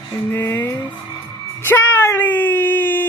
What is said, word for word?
And there's Charlie!